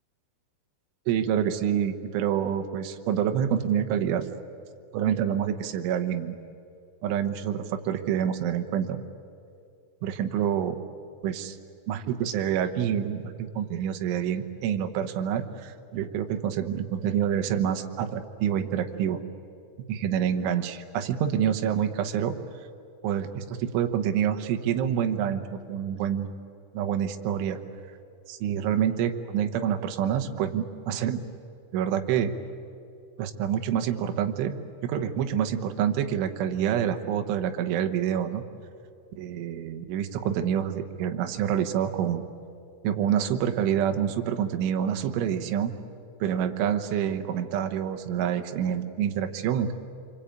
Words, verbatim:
Sí, claro que sí, pero pues cuando hablamos de contenido de calidad, solamente hablamos de que se vea bien, ¿no? Ahora hay muchos otros factores que debemos tener en cuenta. Por ejemplo, pues más que que se vea bien, más que el contenido se vea bien, en lo personal, yo creo que el, conce- el contenido debe ser más atractivo e interactivo y que genere enganche. Así el contenido sea muy casero, o el- estos tipos de contenido, si tiene un buen gancho, tiene un buen, una buena historia, si realmente conecta con las personas, pues hacer de verdad que hasta mucho más importante, yo creo que es mucho más importante que la calidad de la foto, de la calidad del video, ¿no? Eh, yo he visto contenidos de- que han sido realizados con, con una super calidad, un super contenido, una super edición, pero en alcance, en comentarios, likes, en, en interacción.